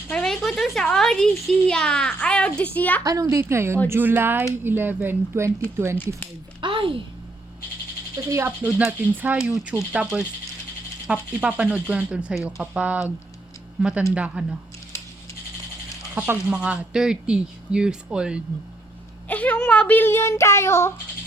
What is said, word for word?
May ko to sa Odyssea. Ay, Odyssea? Anong date ngayon? Odyssea. July eleventh, twenty twenty-five. Ay! Kasi i-upload natin sa YouTube. Tapos, ipapanood ko natin sa'yo kapag matanda ka na. Kapag mga thirty years old. Eh, yung mabilyon tayo.